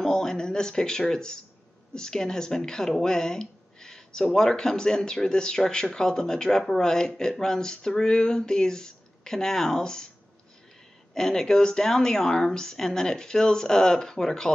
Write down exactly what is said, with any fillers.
and in this picture it's the skin has been cut away. So water comes in through this structure called the madreporite. It runs through these canals and it goes down the arms, and then it fills up what are called